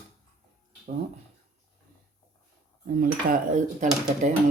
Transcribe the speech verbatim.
അപ്പോൾ നമ്മൾ തിളക്കട്ടെ. നമ്മൾ